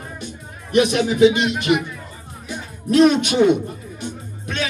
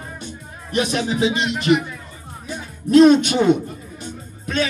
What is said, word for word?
Yes, I'm a D J. Neutral.